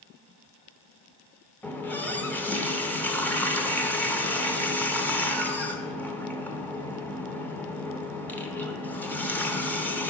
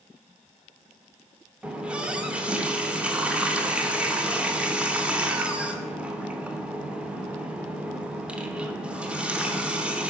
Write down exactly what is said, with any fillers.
(no speech)